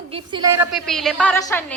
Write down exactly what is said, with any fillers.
Gift si Lyra pipili para siya